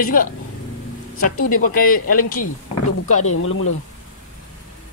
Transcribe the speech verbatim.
juga. Satu dia pakai Allen key untuk buka dia mula-mula.